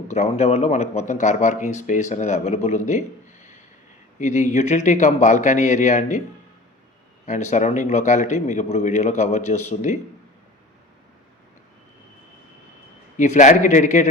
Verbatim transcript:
Ground లెవెల్లో మనకు మొత్తం కార్ పార్కింగ్ స్పేస్ అనేది అవైలబుల్ ఉంది. ఇది యూటిలిటీ కమ్ బాల్కనీ ఏరియా అండి. అండ్ సరౌండింగ్ లొకాలిటీ మీకు ఇప్పుడు వీడియోలో కవర్ చేస్తుంది. ఈ ఫ్లాట్కి డెడికేటెడ్